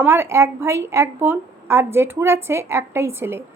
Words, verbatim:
আমার এক ভাই এক বোন আর জেঠুর আছে একটাই ছেলে।